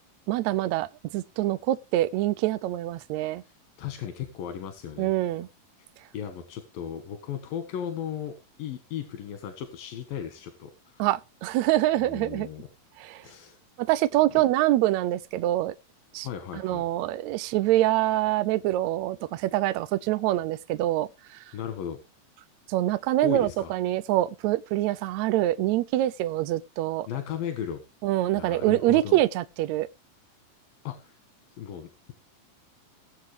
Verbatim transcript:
まだまだずっと残って人気だと思いますね。確かに結構ありますよね。うん。いや、もうちょっと僕も東京のいい、いいプリン屋さんちょっと知りたいです、ちょっと。あ、も私東う、京な南部なんですけど、しはいはいあはの、渋谷、目黒とか世田谷とかそっちの方なんですけど、い。なるほど。そう、中目黒多いですか？とかに、そう、プ、プリン屋さんある。人気ですよ、ずっと。中目黒。うん、なんかね、なる売り売ほど。り切れちゃってる。あ、もう